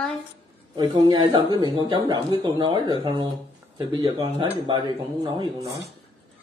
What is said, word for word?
Rồi con nhai xong cái miệng con trống rỗng, cái con nói rồi con luôn. Thì bây giờ con thấy thì ba đi con muốn nói gì con nói.